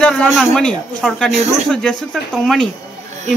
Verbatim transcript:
nang mani sorkar ni rules jesu tak tong mani